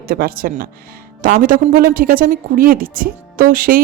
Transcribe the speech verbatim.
দেখতে পারছেন না। তো আমি তখন বললাম ঠিক আছে আমি কুড়িয়ে দিচ্ছি। তো সেই